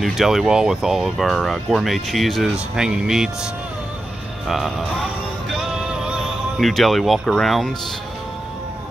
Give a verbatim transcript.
New deli wall with all of our uh, gourmet cheeses, hanging meats, uh, new deli walk-arounds.